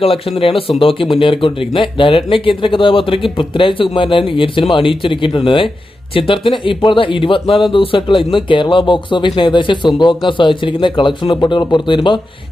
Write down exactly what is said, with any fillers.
Collection തന്നെയാണ് സ്വന്തമാക്കി മുന്നേറിക്കൊണ്ടിരിക്കുന്നത്. ഡയറക്ടറിനെ കേന്ദ്ര കഥാപാത്രയ്ക്ക് പൃഥ്വിരാജ് സുകുമാരനാണ് ഈ ഒരു സിനിമ അണിയിച്ചൊരുക്കിയിട്ടുണ്ട്. ചിത്രത്തിന് ഇപ്പോഴത്തെ ഇരുപത്തിനാലാം ദിവസമായിട്ടുള്ള ഇന്ന് കേരള ബോക്സ് ഓഫീസിന് ഏകദേശം സ്വന്തമാക്കാൻ സാധിച്ചിരിക്കുന്ന കളക്ഷൻ റിപ്പോർട്ടുകൾ പുറത്തു വരുമ്പോൾ